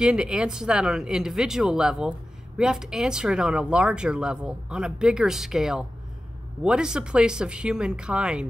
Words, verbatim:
begin to answer that on an individual level, we have to answer it on a larger level, on a bigger scale. What is the place of humankind